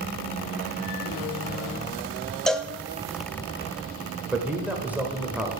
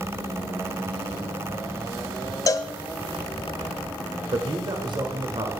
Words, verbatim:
But he that was up in the top